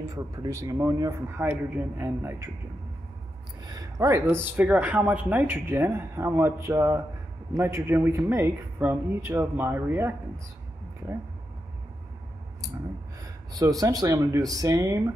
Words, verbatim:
for producing ammonia from hydrogen and nitrogen. All right, let's figure out how much nitrogen, how much uh, nitrogen we can make from each of my reactants. Okay. All right. So essentially, I'm going to do the same